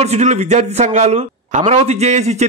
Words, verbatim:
యూనివర్సిటీలు విద్యార్థి సంఘాలు అమరావతి జేఏసీ